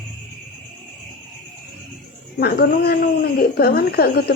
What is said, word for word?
Mak kono nganu nang bakwan gak kudu